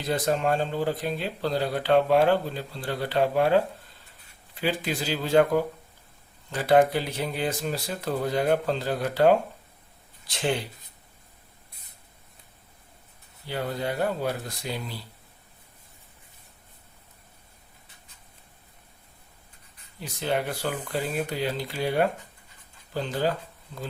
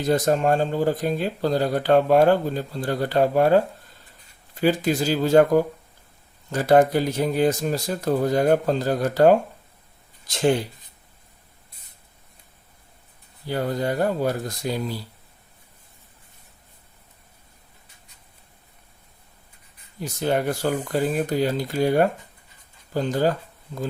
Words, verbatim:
जैसा मान हम लोग रखेंगे, पंद्रह घटा बारह गुने पंद्रह घटा बारह। फिर तीसरी भुजा को घटा के लिखेंगे इसमें से, तो हो जाएगा पंद्रह घटाओ छः, यह हो जाएगा वर्ग सेमी। इसे आगे सॉल्व करेंगे तो यह निकलेगा पंद्रह गुना